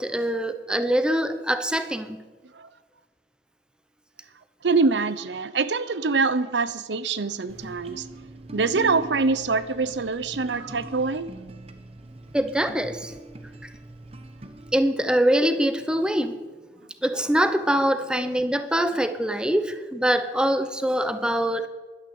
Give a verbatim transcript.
uh, a little upsetting. Can imagine. I tend to dwell on past sensations sometimes. Does it offer any sort of resolution or takeaway? It does, in a really beautiful way. It's not about finding the perfect life, but also about